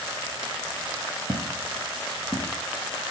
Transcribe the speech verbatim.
(no speech)